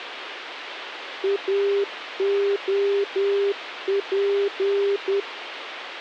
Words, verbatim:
(no speech)